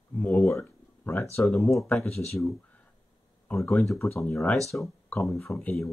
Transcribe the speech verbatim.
more work, right? So the more packages you are going to put on your I S O coming from A O